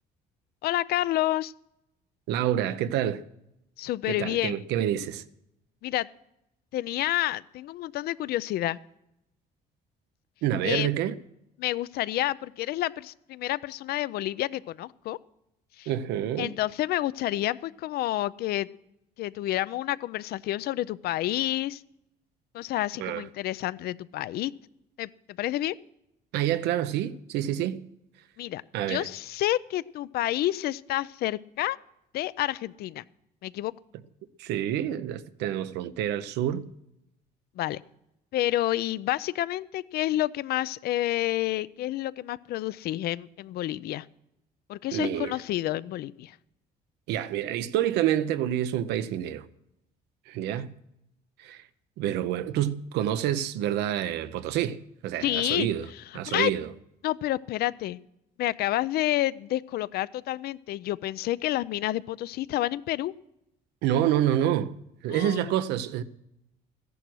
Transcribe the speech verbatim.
Hola Carlos, Laura, ¿qué tal? ¿Qué súper tal? ¿Qué, bien. qué me dices? Mira, tenía, tengo un montón de curiosidad. A ver, ¿de Em, qué? Me gustaría, porque eres la pers- primera persona de Bolivia que conozco, Ujú. entonces me gustaría pues como que, que tuviéramos una conversación sobre tu país, cosas así como Ah, interesantes de tu país. ¿Te, te parece bien? ah, ya, claro, sí, sí, sí, sí. Mira, A yo ver, sé que tu país está cerca de Argentina. ¿Me equivoco? sí, tenemos frontera al sur. Vale. Pero, y básicamente, ¿qué es lo que más, eh, qué es lo que más producís en, en Bolivia? ¿Por qué sois Mira, conocidos en Bolivia? ya, mira, históricamente Bolivia es un país minero, ¿ya? Pero bueno, tú conoces, ¿verdad? Eh, Potosí, o sea, has Sí. oído, has ¡Ay! oído. No, pero espérate. Me acabas de descolocar totalmente. Yo pensé que las minas de Potosí estaban en Perú. No, no, no, no. Esa es la ¡Ah! cosa.